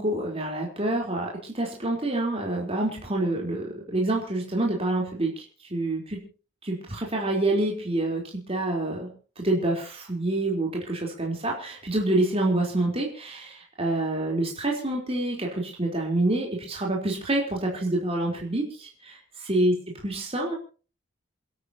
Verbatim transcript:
Go vers la peur, heu, quitte à se planter, hein, heu, par exemple, tu prends le le l'exemple justement de parler en public. Tu pu tu préféreras y aller puis, heu, quitte à, heu, peut-être bafouiller ou quelque chose comme ça, plutôt que de laisser l'angoisse monter, heu, le stress monter, qu'après tu te mettes à ruminer et puis tu seras pas plus prêt pour ta prise de parole en public. C'est c'est plus sain